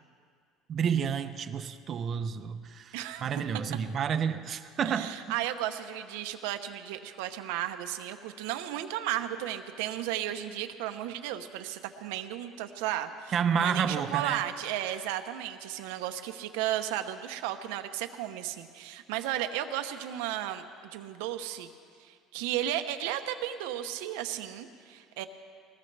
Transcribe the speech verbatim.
Brilhante, gostoso. Maravilhoso, amigo, maravilhoso. Ah, eu gosto de, de chocolate, de chocolate amargo, assim. Eu curto não muito amargo também, porque tem uns aí hoje em dia que, pelo amor de Deus, parece que você tá comendo um, tá, sei lá, Que não é amarra nem a boca, né? chocolate. É, exatamente, assim, um negócio que fica, sei lá, dando choque na hora que você come, assim. Mas olha, eu gosto de uma, de um doce que ele é, ele é até bem doce, assim.